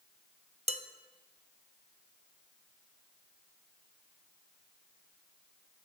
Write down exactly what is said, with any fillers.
(no speech)